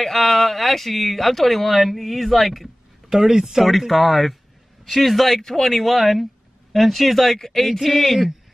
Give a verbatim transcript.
Uh, actually, I'm twenty-one. He's like thirty something. forty-five. She's like twenty-one. And she's like eighteen. eighteen.